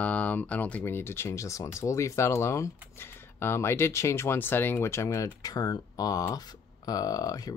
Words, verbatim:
Um, I don't think we need to change this one, so we'll leave that alone. Um, I did change one setting, which I'm going to turn off. Uh, here we